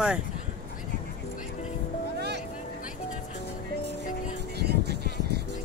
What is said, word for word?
Rồi.